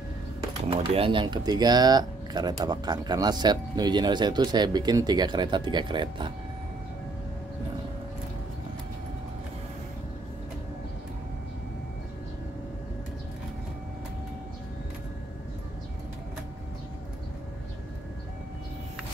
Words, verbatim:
Kemudian yang ketiga kereta pekan, karena set New Generation itu saya bikin tiga kereta tiga kereta.